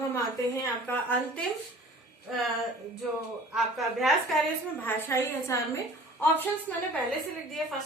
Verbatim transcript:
हम आते हैं आपका अंतिम जो आपका अभ्यास कार्य, इसमें भाषाई आचार में ऑप्शंस मैंने पहले से लिख दिए। फर्स्ट